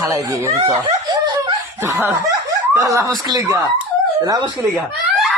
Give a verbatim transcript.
lagi yung to. Tapos kiliga. Tapos kiliga.